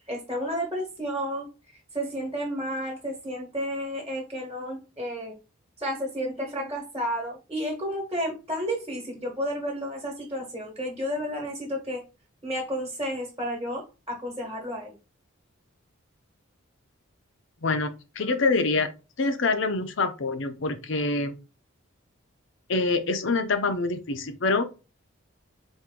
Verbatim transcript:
está en una depresión, se siente mal, se siente eh, que no, eh, o sea, se siente fracasado. Y es como que tan difícil yo poder verlo en esa situación que yo de verdad necesito que me aconsejes para yo aconsejarlo a él. Bueno, ¿qué yo te diría? Tienes que darle mucho apoyo porque eh, es una etapa muy difícil, pero